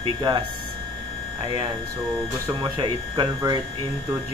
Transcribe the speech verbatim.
bigas. Ayan, so gusto mo siya i-convert into